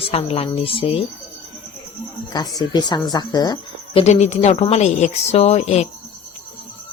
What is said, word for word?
सानलांनोसै गासै बेसां जाखो गोदोनि दिनावथ' मालाय एकस' एक